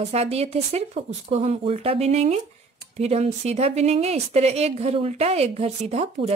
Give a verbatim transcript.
फंसा दिए थे सिर्फ, उसको हम उल्टा बिनेंगे, फिर हम सीधा बिनेंगे। इस तरह एक घर उल्टा एक घर सीधा पूरा